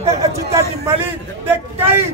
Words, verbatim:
du Mali, des cailles